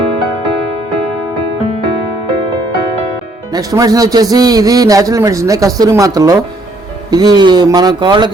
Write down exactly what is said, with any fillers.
Next medicine వచ్చేసి ఇది natural medicine, కస్తూరి మాత్రలో. ఇది మన కాళ్ళకి